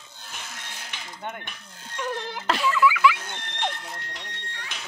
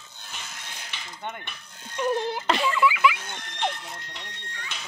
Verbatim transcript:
दाड़े